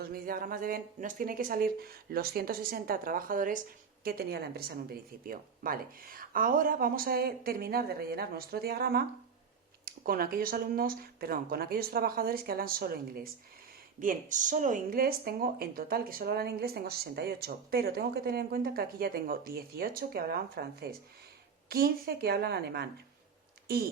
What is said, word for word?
Mis diagramas de Venn nos tiene que salir los ciento sesenta trabajadores que tenía la empresa en un principio. Vale, ahora vamos a terminar de rellenar nuestro diagrama con aquellos alumnos, perdón, con aquellos trabajadores que hablan solo inglés. Bien, solo inglés tengo en total, que solo hablan inglés, tengo sesenta y ocho, pero tengo que tener en cuenta que aquí ya tengo dieciocho que hablaban francés, quince que hablan alemán y